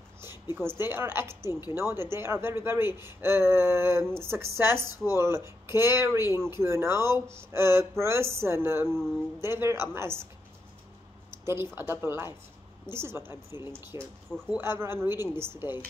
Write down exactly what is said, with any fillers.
because they are acting, you know, that they are very, very um, successful, caring, you know, uh, person. Um, they wear a mask. They live a double life. This is what I'm feeling here for whoever I'm reading this today.